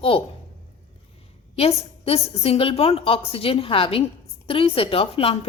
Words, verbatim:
O. Yes, this single bond oxygen having three set of lone pair